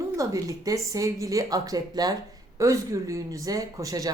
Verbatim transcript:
Bununla birlikte sevgili akrepler özgürlüğünüze koşacak.